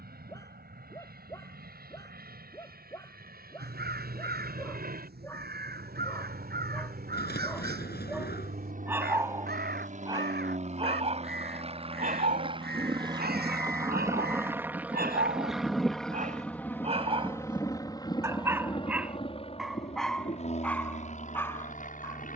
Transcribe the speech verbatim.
(no speech)